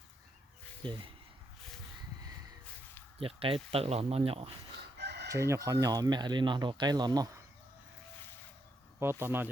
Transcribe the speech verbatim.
giờ cái tự là nó nhỏ chơi nhỏ khó nhỏ mẹ đi nó đồ cái là nó có tao nó